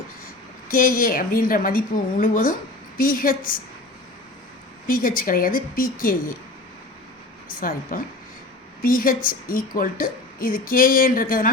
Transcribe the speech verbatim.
K A அப்படின்ற மதிப்பு முழுவதும் பிஹெச் பிஹெச் கிடையாது பிகேஏ சாரிப்பா பிஹெச் ஈக்குவல் டு இது கேஏன்னு இருக்கிறதுனால